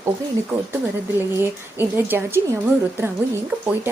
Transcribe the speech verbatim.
புகை எனக்கு ஒத்து வரதில்லையே. இல்லை ஜார்ஜினியாவும் ருத்ராவும் எங்கே போயிட்டா